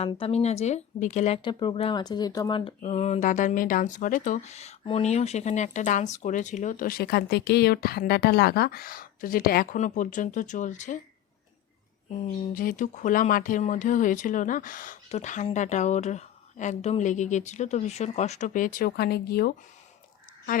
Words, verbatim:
জানতামই না যে বিকেলে একটা প্রোগ্রাম আছে, যেহেতু আমার দাদার মেয়ে ডান্স করে, তো মনিও সেখানে একটা ডান্স করেছিল, তো সেখান থেকেই ওর ঠান্ডাটা লাগা, তো যেটা এখনও পর্যন্ত চলছে। যেহেতু খোলা মাঠের মধ্যে হয়েছিল না, তো ঠান্ডাটা ওর একদম লেগে গেছিলো, তো ভীষণ কষ্ট পেয়েছে ওখানে গিয়েও। আর